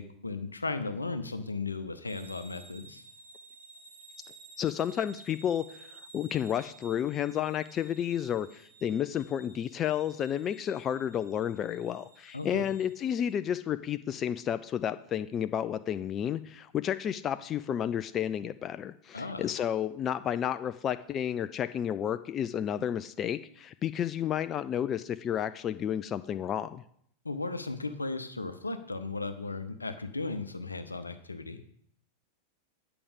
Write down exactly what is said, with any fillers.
when trying to learn something new with hands-on methods? So sometimes people can rush through hands-on activities or they miss important details and it makes it harder to learn very well. Oh, And it's easy to just repeat the same steps without thinking about what they mean, which actually stops you from understanding it better. And ah, so not by not reflecting or checking your work is another mistake because you might not notice if you're actually doing something wrong. well, what are some good ways to reflect on what I've learned after doing some hands-on activity?